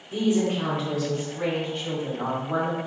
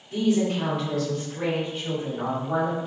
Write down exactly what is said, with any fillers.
These encounters with strange children are one